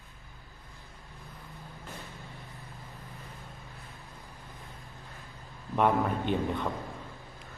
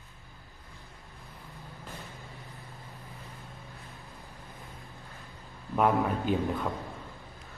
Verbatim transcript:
บ้านใหม่เอี่ยมเลยครับ